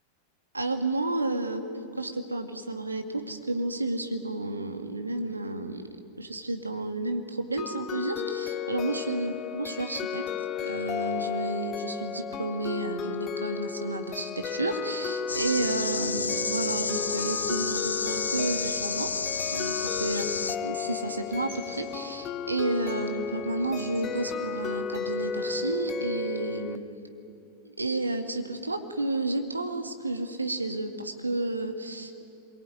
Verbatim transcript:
Alors moi, heu, pourquoi je te parle du savoir et tout? Parce que moi aussi je suis dans le même, hem, je suis dans le même problème, si on peut dire. Alors moi je suis moi je suis architecte, heu, j'ai je suis diplômée, heu, d'une école nationale d'architecture et heu, voilà donc heu, depuis un peu récemment, ça fait, heu, six à sept mois à peu près et heu, maintenant je bosse pour un cabinet d'archi et et heu, figure-toi que j'aime pas ce que je fais chez eux parce que